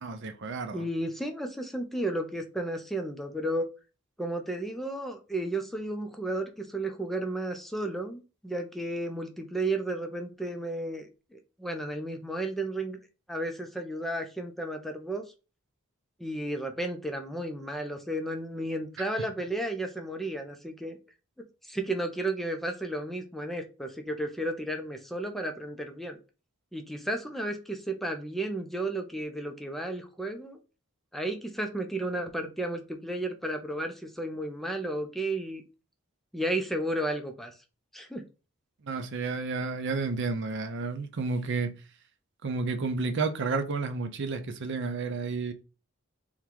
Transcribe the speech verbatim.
No, sí, juegardo. Y sí, me hace sentido lo que están haciendo, pero como te digo, eh, yo soy un jugador que suele jugar más solo, ya que multiplayer de repente me, eh, bueno, en el mismo Elden Ring a veces ayudaba a gente a matar boss y de repente eran muy malos, eh, no, ni entraba a la pelea y ya se morían, así que sí que no quiero que me pase lo mismo en esto, así que prefiero tirarme solo para aprender bien. Y quizás una vez que sepa bien yo lo que, de lo que va el juego, ahí quizás me tiro una partida multiplayer para probar si soy muy malo o qué, y, y ahí seguro algo pasa. No, sí, ya, ya, ya te entiendo, ya. Como que, como que complicado cargar con las mochilas que suelen haber ahí.